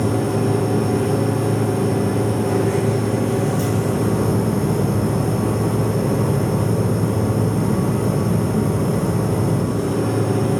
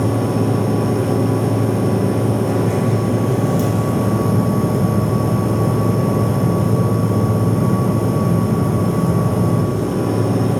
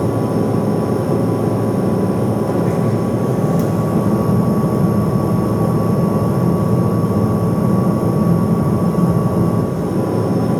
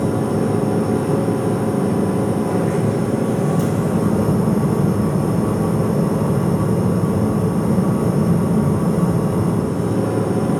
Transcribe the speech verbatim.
(no speech)